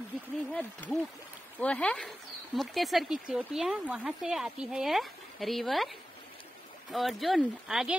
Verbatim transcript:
दिख रही है धूप, वो है मुक्तेश्वर की चोटियाँ, वहाँ से आती है यह रिवर। और जो आगे